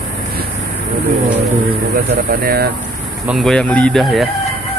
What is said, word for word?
Waduh, semoga sarapannya menggoyang lidah ya.